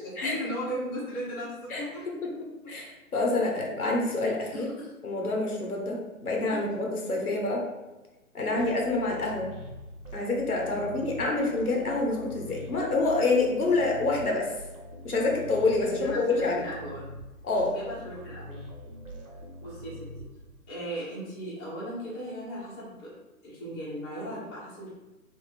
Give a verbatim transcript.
أكيد إن هو جاب الجوز الهند نفسه. خلاص انا عندي سؤال اخير في موضوع المشروبات ده، بعيدا عن الوجبات الصيفيه بقى. انا عندي ازمه مع القهوه. عايزاكي تع- تعرفيني اعمل فنجان قهوه مظبوط ازاي. ما هو يعني جمله واحده بس، مش عايزاكي تطولي بس عشان ما اطولش بمناسبة عليكي. القهوة بقى، اه. إجابة في القهوة. بصي يا ستي، آه انتي اولا كده يعني على حسب الفنجان، المعيار هتبقى على حسب